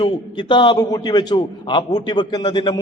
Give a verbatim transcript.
കിതാബ് കൂട്ടിവെച്ചു. ആ കൂട്ടിവെക്കുന്നതിന്റെ